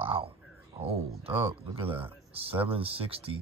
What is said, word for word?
Wow. Hold up. Look at that. seven sixty.